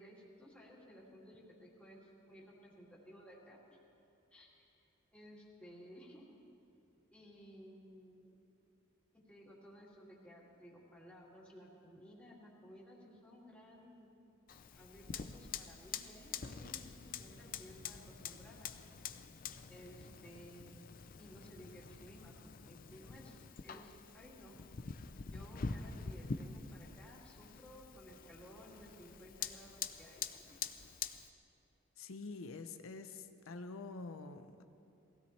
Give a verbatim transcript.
Tú sabes que el acento yucateco es muy representativo de acá. Este, y, y te digo todo eso de que, ah, te digo, palabras, la comida, la comida sí fue un gran abrir de ojos para mí, ¿eh? No creas que yo estaba acostumbrada. Este, y no se diga el clima, porque el clima es, es, ay no, yo cada que vengo para acá sufro con el calor de cincuenta grados que hay. Sí, es, es algo